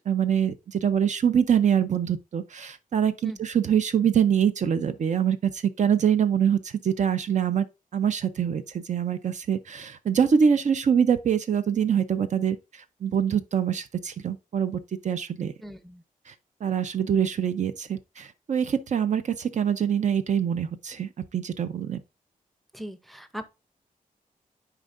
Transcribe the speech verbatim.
আ মানে যেটা বলে সুবিধা নেয়ার বন্ধুত্ব। তারা হুম। কিন্তু শুধু ওই সুবিধা নিয়েই চলে যাবে। আমার কাছে কেন জানি না মনে হচ্ছে যেটা আসলে আমার আমার সাথে হয়েছে যে আমার কাছে যতদিন আসলে সুবিধা পেয়েছে ততদিন হয়তোবা তাদের বন্ধুত্ব আমার সাথে ছিল। পরবর্তীতে আসলে হুম। তারা আসলে দূরে সরে গিয়েছে। তো এক্ষেত্রে আমার কাছে কেন জানি না এটাই মনে হচ্ছে। আপনি যেটা বললেন। জি। আপ